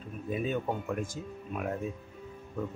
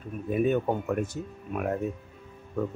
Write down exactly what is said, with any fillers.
गेंडे कम पड़े मड़ा भी